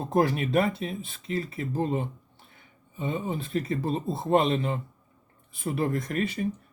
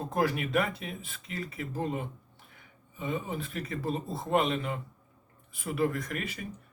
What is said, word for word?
по кожній даті, скільки було, скільки було ухвалено судових рішень